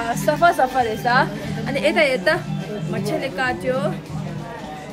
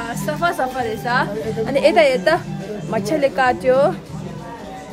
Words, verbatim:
सफा सफा रहेछ अनि यता हेर्दा मच्छरले काट्यो